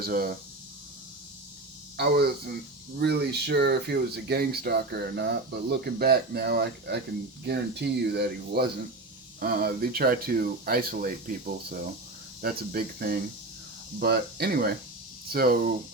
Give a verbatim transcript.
Uh, I wasn't really sure if he was a gang stalker or not, but looking back now, I, I can guarantee you that he wasn't. Uh, they try to isolate people, so that's a big thing. But anyway, so